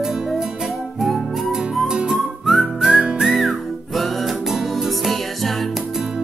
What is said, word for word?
(no speech)